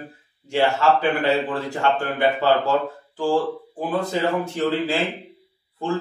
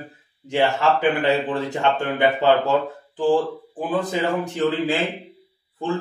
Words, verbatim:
যে half payment আগে করে দিচ্ছে হাফ পেমেন্ট ব্যাক পাওয়ার পর, তো কোনো সেরকম থিওরি নেই।